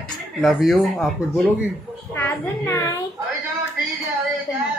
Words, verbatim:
Love you. आप कुछ बोलोगी?